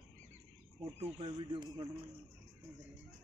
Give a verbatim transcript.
Photo पे video पे करना।